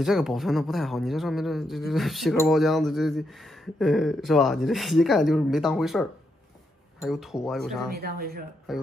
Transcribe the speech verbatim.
你这个保存的不太好，你这上面这这这皮革包浆的这这呃是吧？你这一看就是没当回事儿，还有土啊，有啥？没当回事儿，还有。